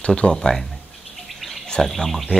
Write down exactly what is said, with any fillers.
ทั่วๆไปสัตว์บางประเภท